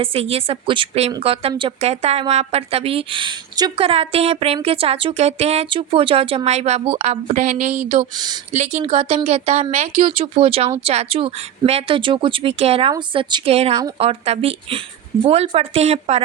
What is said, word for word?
से ये सब कुछ प्रेम गौतम जब कहता है वहाँ पर तभी चुप कराते हैं। प्रेम के चाचू कहते हैं चुप हो जाओ जमाई बाबू, अब रहने ही दो। लेकिन गौतम कहता है मैं क्यों चुप हो जाऊँ चाचू, मैं तो जो कुछ भी कह रहा हूँ सच कह रहा हूँ। और तभी बोल पड़ते हैं पर